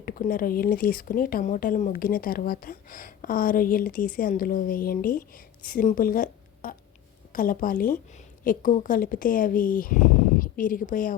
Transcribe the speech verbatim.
పెట్టుకున్న రొయ్యల్ని తీసుకుని టమోటాలు మగ్గిన తర్వాత ఆ రొయ్యలు తీసి అందులో వేయండి. సింపుల్గా కలపాలి. ఎక్కువ కలిపితే అవి విరిగిపోయే